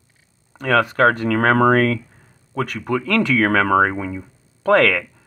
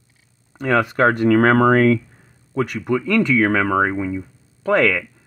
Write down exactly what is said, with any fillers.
you know, cards in your memory, what you put into your memory when you play it.